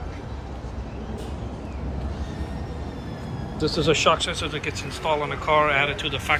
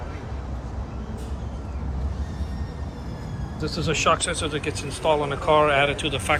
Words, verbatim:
This is a shock sensor that gets installed on the car, added to the factory.